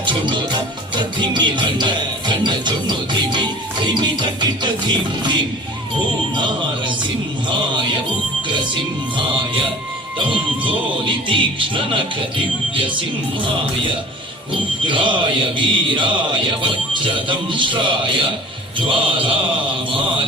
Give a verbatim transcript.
चुनुरा धीमी हन्न हन्न चुनु धीमी धीमी तकिट धीम धीम ओम नारसिंहाय उग्रसिंहाय तं धोलि तीक्ष्णनख दिव्य सिंहाय उग्राय वीराय वज्रदंष्ट्राय ज्वाला